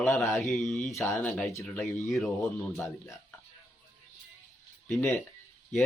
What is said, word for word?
കളറാകി ഈ സാധനം കഴിച്ചിട്ടുണ്ടെങ്കിൽ ഈ രോഗമൊന്നും ഉണ്ടാവില്ല. പിന്നെ